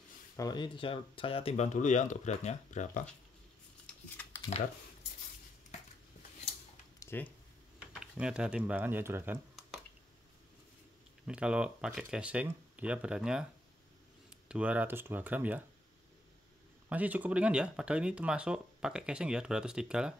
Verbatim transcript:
Kalau ini saya timbang dulu ya untuk beratnya berapa. Bentar. Oke. Ini ada timbangan ya juragan. Ini kalau pakai casing dia beratnya dua ratus dua gram ya. Masih cukup ringan ya, padahal ini termasuk pakai casing ya, dua ratus tiga lah.